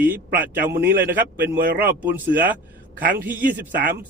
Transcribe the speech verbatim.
ประจำวันนี้เลยนะครับเป็นมวยรอบปูนเสือครั้งที่ยี่สิบสาม